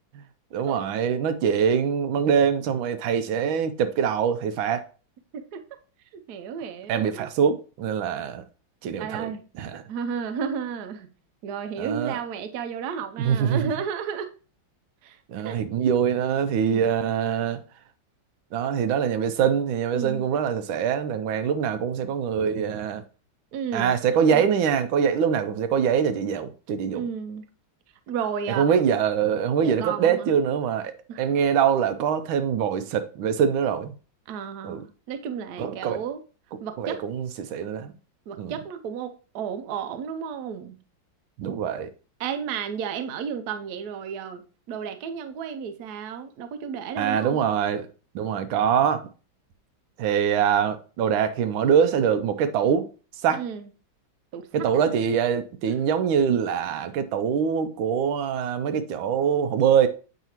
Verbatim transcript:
Đúng rồi, nói chuyện ban đêm xong rồi thầy sẽ chụp cái đầu thầy phạt. Hiểu Em bị hiểu. phạt suốt nên là chị đều Trời thử. ơi. Rồi hiểu Đó. sao mẹ cho vô đó học à. Đó, thì cũng vui đó thì ờ, đó thì đó là nhà vệ sinh, thì nhà vệ sinh Ừ. cũng rất là sạch sẽ đàng hoàng, lúc nào cũng sẽ có người à, Ừ. à, sẽ có giấy nữa nha, có giấy, lúc nào cũng sẽ có giấy cho chị dùng cho chị dùng. Ừ. Rồi Em không à, biết giờ em không biết giờ giờ nó có còn không update hả? chưa nữa mà em nghe đâu là có thêm vòi xịt vệ sinh nữa rồi. À, Ừ, nói chung là có có vẻ kiểu có, vật có vẻ chất cũng xịn xịn nữa đó. vật Ừ, chất nó cũng ổn ổn ổn đúng không? đúng vậy. Ê mà giờ em ở giường tầng vậy rồi giờ đồ đạc cá nhân của em thì sao? Đâu có chỗ để đâu đúng À đúng không? rồi, đúng rồi có. Thì à, đồ đạc thì mỗi đứa sẽ được một cái tủ sắt. Ừ, tủ Cái sách tủ đó hả? chị à, chị giống như là cái tủ của à, mấy cái chỗ hồ bơi.